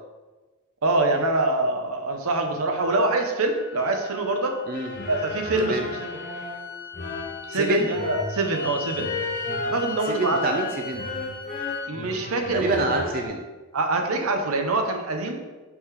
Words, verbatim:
اه يعني انا انصحك بصراحه، ولو عايز فيلم، لو عايز فيلم برضك امم ففي فيلم اسمه ايه؟ سيفن. سيفن. سيفن اه سيفن اعتقد ان هو ده سيفن بتاع مين معدي، سيفن؟ مش فاكر. تقريبا انا عارف سيفن. هتلاقيك عارفه لان هو كان قديم